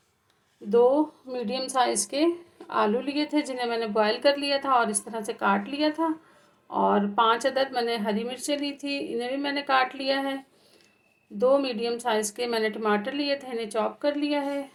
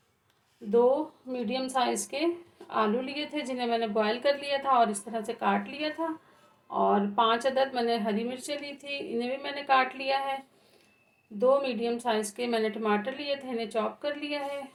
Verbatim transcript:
दो medium size के आलू लिए थे जिन्हें मैंने बॉयल कर लिया था और इस तरह से काट लिया था। और पाँच अदद मैंने हरी मिर्चें ली थी, इन्हें भी मैंने काट लिया है। दो मीडियम साइज़ के मैंने टमाटर लिए थे, इन्हें चॉप कर लिया है।